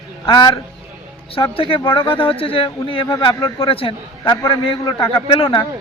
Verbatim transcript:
আর সব থেকে বড় কথা হচ্ছে যে উনি এভাবে আপলোড করেছেন, তারপরে মেয়েগুলো টাকা পেল না।